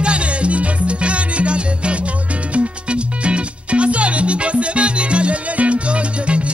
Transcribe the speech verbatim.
(no speech)